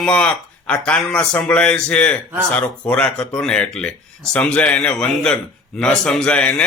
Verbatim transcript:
આ કાનમાં સંભળાય છે સારો ખોરાક હતો ને એટલે સમજાય એને વંદન, ન સમજાય એને